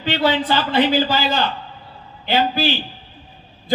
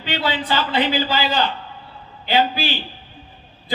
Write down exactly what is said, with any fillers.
MP को इंसाफ नहीं मिल पाएगा। एमपी